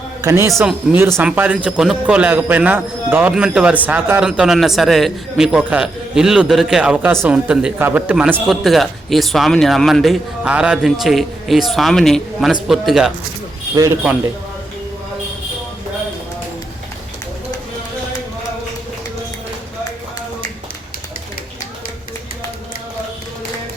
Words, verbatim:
కనీసం మీరు సంపాదించి కొనుక్కోలేకపోయినా గవర్నమెంట్ వారి సహకారంతోనన్నా సరే మీకు ఒక ఇల్లు దొరికే అవకాశం ఉంటుంది. కాబట్టి మనస్ఫూర్తిగా ఈ స్వామిని నమ్మండి, ఆరాధించి ఈ స్వామిని మనస్ఫూర్తిగా వేడుకోండి.